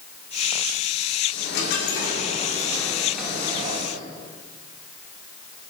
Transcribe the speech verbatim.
(no speech)